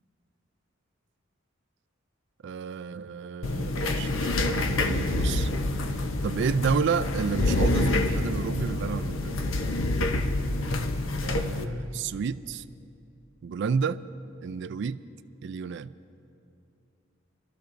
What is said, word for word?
آه، بص. طب ايه الدولة اللي مش عضو في الاتحاد الأوروبي بالبلد المتحدة؟ السويد، بولندا، النرويج، اليونان.